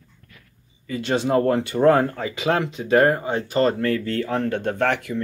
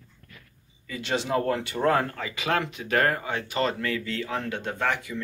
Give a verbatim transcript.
it does not want to run. I clamped it there. I thought maybe under the vacuum